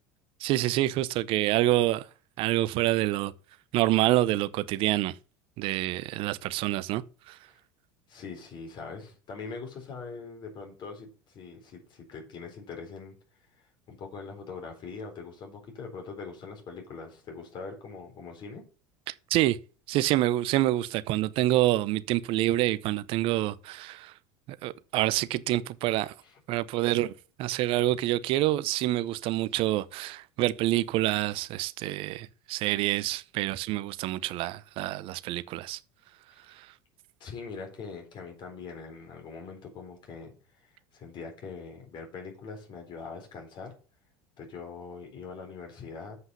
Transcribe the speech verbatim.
Sí, sí, sí, justo que algo, algo fuera de lo normal o de lo cotidiano de las personas, ¿no? Sí, sí, ¿sabes? También me gusta saber de pronto si, si, si, si te tienes interés en un poco en la fotografía o te gusta un poquito, de pronto te gustan las películas, ¿te gusta ver como, como cine? Sí, sí, sí me, gu- sí me gusta. Cuando tengo mi tiempo libre y cuando tengo, eh, ahora sí que tiempo para, para poder hacer algo que yo quiero, sí me gusta mucho ver películas, este, series, pero sí me gusta mucho la, la- las películas. Sí, mira que, que a mí también en algún momento como que sentía que ver películas me ayudaba a descansar. Entonces yo iba a la universidad